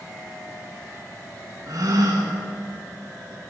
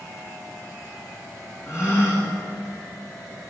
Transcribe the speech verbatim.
(no speech)